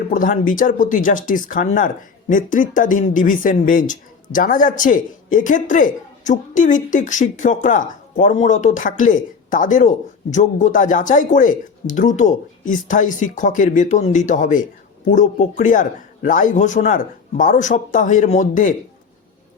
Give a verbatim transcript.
প্রধান বিচারপতি জাস্টিস খান্নার নেতৃত্বাধীন ডিভিশন বেঞ্চ। জানা যাচ্ছে এক্ষেত্রে চুক্তিভিত্তিক শিক্ষকরা কর্মরত থাকলে তাদেরও যোগ্যতা যাচাই করে দ্রুত স্থায়ী শিক্ষকের বেতন দিতে হবে। পুরো প্রক্রিয়ার রায় ঘোষণার বারো সপ্তাহের মধ্যে